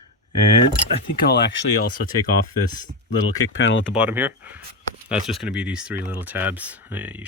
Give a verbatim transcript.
And I think I'll actually also take off this little kick panel at the bottom here. That's just going to be these three little tabs. You